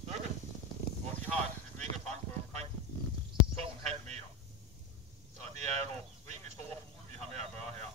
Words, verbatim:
stykke, hvor de har et vingefang på omkring to komma fem meter. Så det er jo nogle rimelig store fugle, vi har med at gøre her.